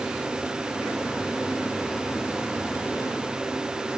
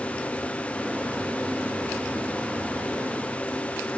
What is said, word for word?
(no speech)